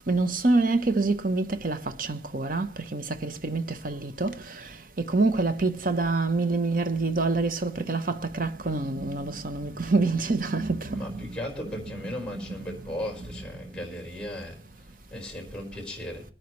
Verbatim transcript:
Non sono neanche così convinta che la faccia ancora, perché mi sa che l'esperimento è fallito e comunque la pizza da mille miliardi di dollari solo perché l'ha fatta a Cracco non, non lo so, non mi convince tanto. Ma più che altro perché almeno mangi in un bel posto, cioè galleria è, è sempre un piacere.